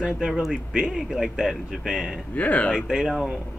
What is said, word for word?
ain't that really big like that in Japan. Yeah. Like, they don't...